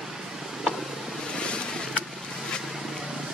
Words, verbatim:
(no speech)